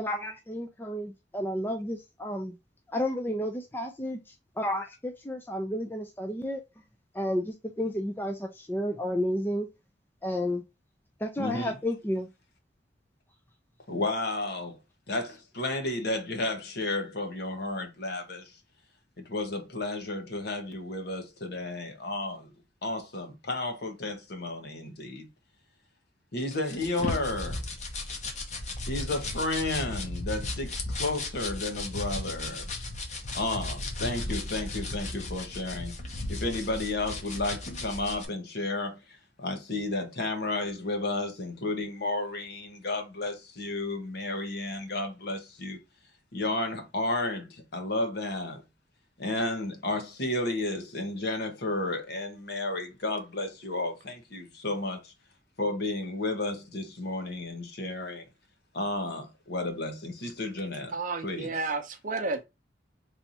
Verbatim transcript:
I got same courage, and I love this. Um, I don't really know this passage, uh, scripture, so I'm really gonna study it. And just the things that you guys have shared are amazing, and that's all I have. Thank you. Wow, that's plenty that you have shared from your heart, Lavish. It was a pleasure to have you with us today. Oh, awesome, powerful testimony indeed. He's a healer. He's a friend that sticks closer than a brother. Oh, thank you, thank you, thank you for sharing. If anybody else would like to come up and share, I see that Tamara is with us, including Maureen. God bless you. Marianne, God bless you. Yarn Art, I love that. And Arcelius and Jennifer and Mary, God bless you all. Thank you so much for being with us this morning and sharing. Ah, what a blessing. Sister Jeanette, oh, please. Yes, what a